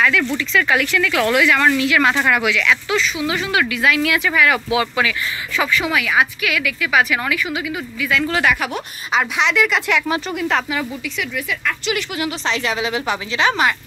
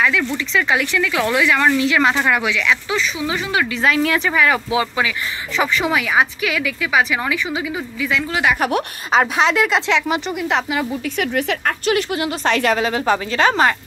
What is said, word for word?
তাদের বুটিক্সের কালেকশন দেখলে অলওয়েজ আমার নিজের মাথা খারাপ হয়ে যায়। এত সুন্দর সুন্দর ডিজাইন নিয়ে আছে ভাইরা মানে সবসময়। আজকে দেখতে পাচ্ছেন অনেক সুন্দর কিন্তু ডিজাইনগুলো দেখাবো। আর ভাইদের কাছে একমাত্র কিন্তু আপনারা বুটিক্সের ড্রেসের আটচল্লিশ পর্যন্ত সাইজ অ্যাভেলেবেল পাবেন, যেটা